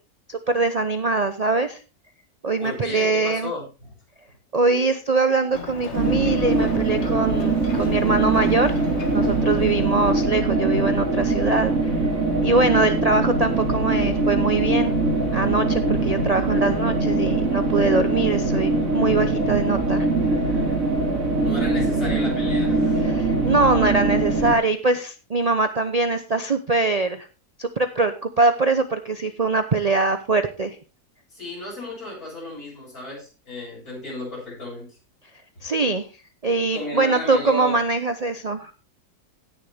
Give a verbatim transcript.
súper desanimada, ¿sabes? Hoy me ¿Por qué? ¿Qué peleé, pasó? hoy estuve hablando con mi familia y me peleé con, con mi hermano mayor. Nosotros vivimos lejos, yo vivo en otra ciudad. Y bueno, del trabajo tampoco me fue muy bien anoche porque yo trabajo en las noches y no pude dormir, estoy muy bajita de nota. No era necesaria la pelea. No, no era necesaria. Y pues mi mamá también está súper, súper preocupada por eso porque sí fue una pelea fuerte. Sí, no hace mucho me pasó lo mismo, ¿sabes? Eh, te entiendo perfectamente. Sí, Con y mi bueno, hermana ¿tú cómo mayor, manejas eso?